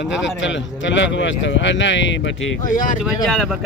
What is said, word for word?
तलाक वास्ते नहीं ठीक है।